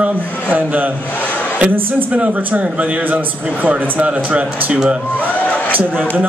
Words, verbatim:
And uh, it has since been overturned by the Arizona Supreme Court. It's not a threat to uh, to the, the